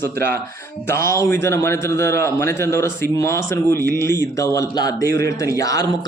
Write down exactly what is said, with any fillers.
ಸ್ತೋತ್ರ. ದಾವೀದನ ಮನೆತನದವರ ಮನೆತನದವರ ಸಿಂಹಾಸನಗಳು ಇಲ್ಲಿ ಇದ್ದಾವಲ್ಲ. ದೇವ್ರು ಹೇಳ್ತಾನೆ, ಯಾರ ಮುಖ